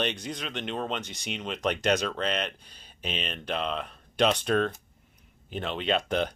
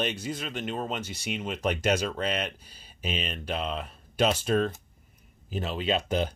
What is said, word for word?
legs. These are the newer ones you've seen with like Desert Rat and uh, Duster. You know, we got the